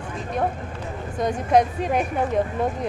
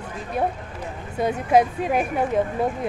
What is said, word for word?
video. So as you can see right now we are vlogging